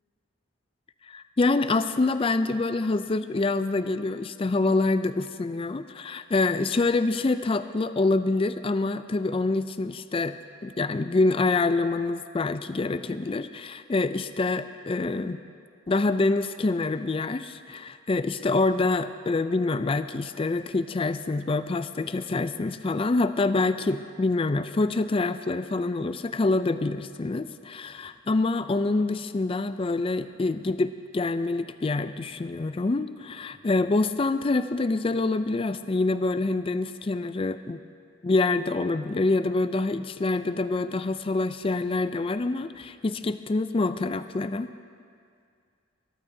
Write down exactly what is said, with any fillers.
Yani, aslında bence, böyle, hazır yaz da geliyor, işte, havalar da ısınıyor. Eee, şöyle bir şey tatlı olabilir ama tabii onun için, işte, yani, gün ayarlamanız belki gerekebilir. Eee, işte, eee, daha deniz kenarı bir yer. Eee, işte, orada, eee, bilmiyorum, belki, işte, rakı içersiniz, böyle, pasta kesersiniz falan. Hatta belki, bilmiyorum ya, Foça tarafları falan olursa kalabilirsiniz. Ama onun dışında, böyle, eee, gidip gelmelik bir yer düşünüyorum. Eee, Bostan tarafı da güzel olabilir aslında. Yine, böyle, hani, deniz kenarı bir yerde olabilir ya da, böyle, daha içlerde de, böyle, daha salaş yerler de var ama hiç gittiniz mi o taraflara?